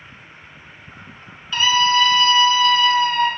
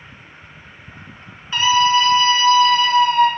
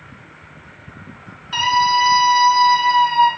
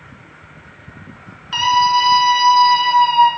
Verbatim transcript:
(no speech)